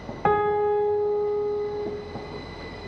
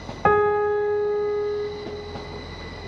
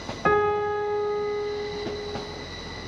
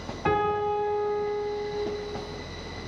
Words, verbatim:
(no speech)